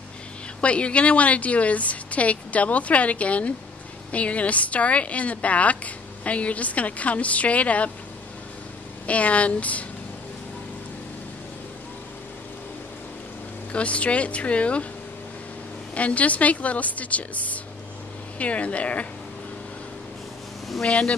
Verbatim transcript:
What you're going to want to do is take double thread again, and you're going to start in the back, and you're just going to come straight up and go straight through and just make little stitches here and there, random